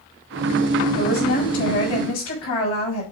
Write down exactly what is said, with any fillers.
It was known to her that Mister Carlyle had